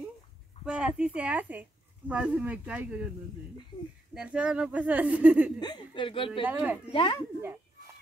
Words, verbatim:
Pues así se hace. Más si me caigo, yo no sé. Del suelo no pasa así. ¿Ya? Ya.